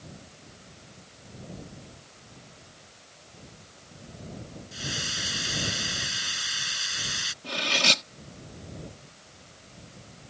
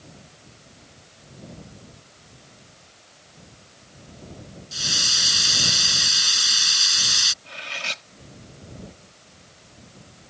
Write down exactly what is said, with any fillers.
(no speech)